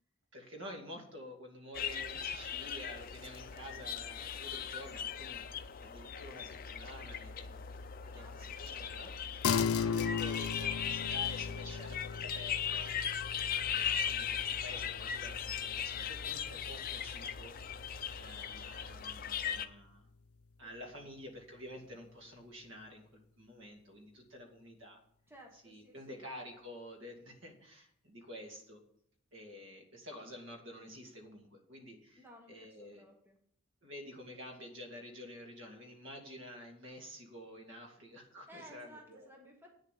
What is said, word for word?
Perché noi il morto quando muore in Sicilia lo teniamo in casa due o tre giorni, alcuni addirittura una settimana, vediamo se succede. Alla famiglia, perché ovviamente non possono cucinare in quel momento, quindi tutta la comunità Certo, si sì, prende sì. carico de de di questo. E questa cosa al nord non esiste comunque, quindi, No, non penso ehm, proprio. vedi come cambia già da regione in regione, quindi immagina in Messico, in Africa come Eh, saranno le esatto, cose. sarebbe infa